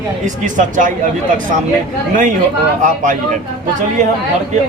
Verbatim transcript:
इसकी सच्चाई अभी तक सामने नहीं हो आ पाई है। तो चलिए हम घर के